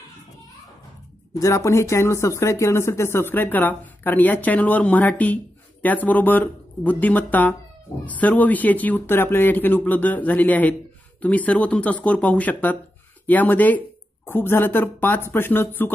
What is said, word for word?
जर आपण हे channel subscribe केलं नसेल तर सबस्क्राईब करा, कारण या चॅनलवर मराठी त्याचबरोबर बुद्धिमत्ता सर्व विषयाची उत्तरे आपल्याला या ठिकाणी उपलब्ध झालेली आहेत. तुम्ही सर्व तुमचा स्कोर पाहू शकतात. यामध्ये खूप झालं तर पाच प्रश्न चूक